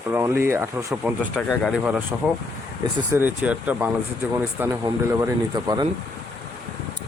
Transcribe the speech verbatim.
Only আঠারোশো পঞ্চাশ টাকা গাড়ি ভাড়া সহ এসএসের এই চেয়ারটা বাংলাদেশের যে কোনো স্থানে হোম ডেলিভারি নিতে পারেন।